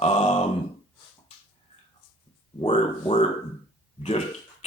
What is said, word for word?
Um, we're, we're just